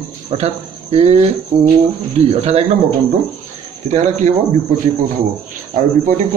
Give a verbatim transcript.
অৰ্থাৎ এ ও ডি অৰ্থাৎ এক নম্বৰ কোণটো তেতিয়াহ'লে কি হ'ব বিপত্তি পদ হ'ব আৰু বিপত্তি